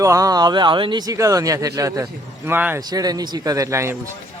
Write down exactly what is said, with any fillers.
હા હવે હવે નીચી કરો ત્યાં એટલે અત્યારે શેડે નીચી કરો એટલે અહીંયા પૂછે